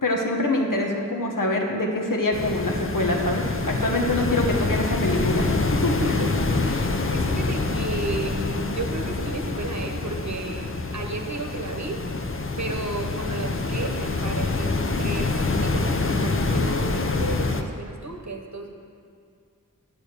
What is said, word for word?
pero siempre me interesó como saber de qué sería como una secuela, ¿sabes? Actualmente no quiero que toquen esa película. Pues fíjate que yo creo que sí les suena, ¿eh? Porque ayer digo que la vi, pero cuando la busqué, para que tú, que estos